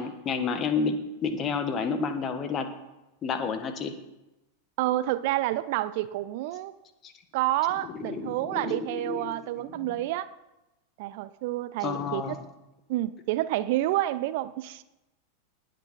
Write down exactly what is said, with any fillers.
ngành mà em định định theo đuổi lúc ban đầu ấy là là ổn hả chị? Ừ, thực ra là lúc đầu chị cũng có định hướng là đi theo uh, tư vấn tâm lý á. Tại hồi xưa thầy ờ. chị thích ừ, chị thích thầy Hiếu á, em biết không?